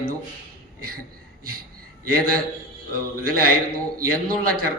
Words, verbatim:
ഏത് ഇതിലായിരുന്നു എന്നുള്ള ചർച്ച